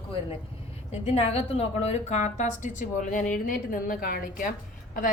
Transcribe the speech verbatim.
വരുന്നത്. ഇതിനകത്ത് നോക്കണം, ഒരു കാത്ത സ്റ്റിച്ച് പോലെ. ഞാൻ എഴുന്നേറ്റ് നിന്ന് കാണിക്കാം.